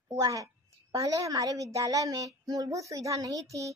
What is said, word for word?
हुआ है। पहले हमारे विद्यालय में मूलभूत सुविधा नहीं थी,